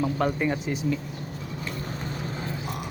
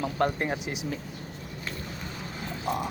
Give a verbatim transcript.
Mang Palting at si Ismi.